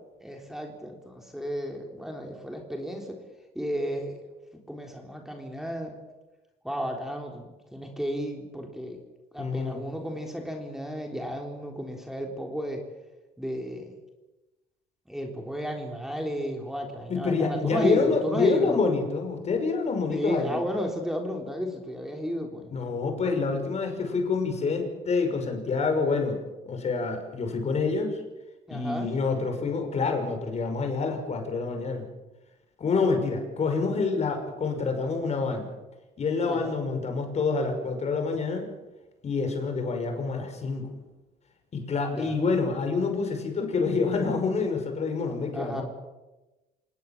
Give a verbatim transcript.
Exacto, entonces, bueno, ahí fue la experiencia y eh, fu- comenzamos a caminar. Wow, bacano, tú tienes que ir porque apenas Ujú. uno comienza a caminar, ya uno comienza a ver el poco de, de, el poco de animales, joder, qué Uy, vaina pero ya, bacana. Tú no ya has vieron, ido, lo- tú no has vieron los ido. monitos. ¿Ustedes vieron los monitos Sí, ah, allá? bueno, eso te iba a preguntar que si tú ya habías ido, coño. No, pues la última vez que fui con Vicente y con Santiago, bueno, o sea, yo fui con ellos y, y Ajá, nosotros fuimos, claro, nosotros llegamos allá a las cuatro de la mañana. No, mentira, cogimos el, la, contratamos una van y en la van sí. nos montamos todos a las cuatro de la mañana y eso nos dejó allá como a las cinco. Y, cla- y Ya, bueno, hay unos bucecitos que lo llevan a uno y nosotros dijimos, no, me ajá. quedamos